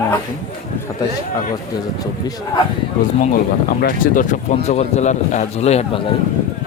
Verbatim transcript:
এখন সাতাশ আগস্ট দু হাজার চব্বিশ রোজ মঙ্গলবার আমরা আসছি দর্শক পঞ্চগড় জেলার ঝোলাইহাট বাজারে।